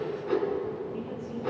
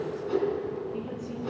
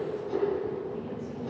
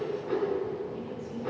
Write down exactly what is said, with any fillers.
You can see